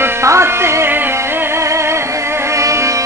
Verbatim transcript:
साते